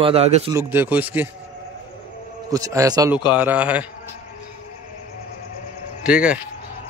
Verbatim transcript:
बाद आगे से लुक देखो इसकी, कुछ ऐसा लुक आ रहा है। ठीक है,